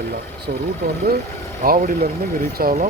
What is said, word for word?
இல்லை. So root வந்து ஆவடியிலேருந்து இங்கே ரீச் ஆகலாம்.